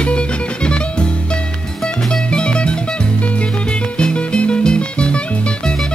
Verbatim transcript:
(no speech)